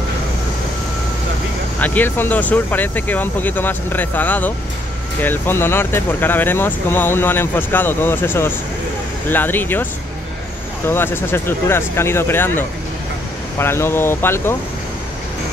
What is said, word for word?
Aquí el fondo sur parece que va un poquito más rezagado que el fondo norte, porque ahora veremos cómo aún no han enfoscado todos esos ladrillos, todas esas estructuras que han ido creando para el nuevo palco.